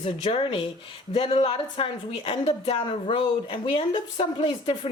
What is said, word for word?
a journey, then a lot of times we end up down a road and we end up someplace different